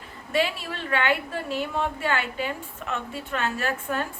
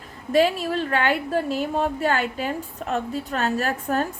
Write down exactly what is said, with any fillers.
Then you will write the name of the items of the transactions